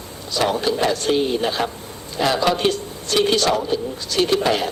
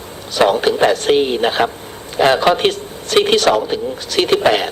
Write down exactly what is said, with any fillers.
สองถึงแปดซี่นะครับข้อที่ซี่ที่สองถึงซี่ที่แปด